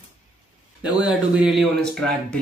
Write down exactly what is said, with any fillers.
Now we have to be really honest, track